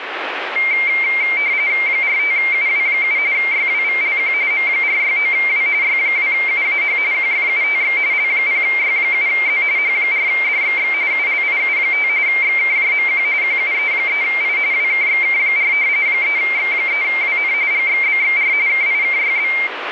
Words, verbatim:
(no speech)